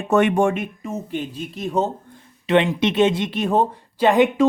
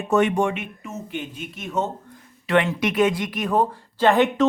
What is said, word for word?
कोई body to के जी की हो, ट्वेंटी के जी की हो, चाहे टू